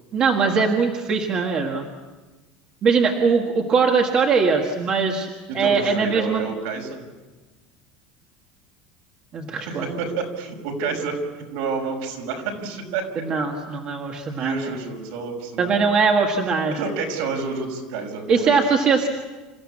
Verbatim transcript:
Não, mas é muito fixe na mesma. Imagina, o, o core da história é esse, mas então, é, é na mesma. É o Kaiser? Não te respondo. O Kaiser não é o meu personagem? Não, não é o meu personagem. Também não é o meu personagem. Então o que é que se chama Jujutsu Kaisen? Isso é a associação.